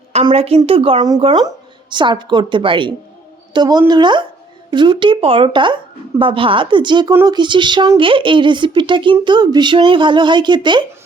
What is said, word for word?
আমরা কিন্তু গরম গরম সার্ভ করতে পারি। তো বন্ধুরা, রুটি, পরোটা বা ভাত যে কোনো কিছুর সঙ্গে এই রেসিপিটা কিন্তু ভীষণই ভালো হয় খেতে।